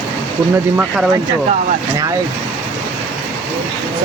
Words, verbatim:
पूर्ण दिमाग खराब आहे आणि हा